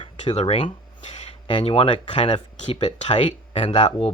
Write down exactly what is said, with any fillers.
to the ring, and you want to kind of keep it tight, and that will